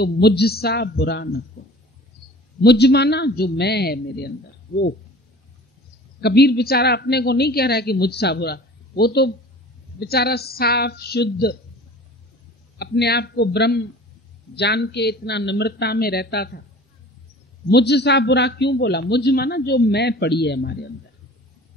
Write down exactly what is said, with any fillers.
तो मुझसा बुरा न को। मुझ माना जो मैं है मेरे अंदर, वो कबीर बेचारा अपने को नहीं कह रहा है कि मुझसा बुरा, वो तो बेचारा साफ शुद्ध अपने आप को ब्रह्म जान के इतना नम्रता में रहता था। मुझसा बुरा क्यों बोला? मुझ माना जो मैं पड़ी है हमारे अंदर।